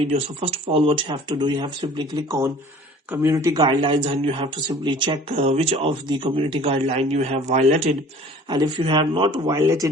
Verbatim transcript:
video. So first of all, what you have to do, you have to simply click on community guidelines and you have to simply check uh, which of the community guideline you have violated. And if you have not violated